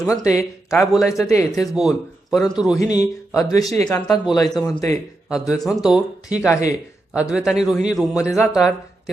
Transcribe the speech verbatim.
म्हणते काय बोलायचं ते येथेच बोल, परंतु रोहिणी अद्वैतशी एकांतात बोलायचं म्हणते. अद्वैत म्हणतो ठीक आहे. अद्वैत आणि रोहिणी रूममध्ये जातात.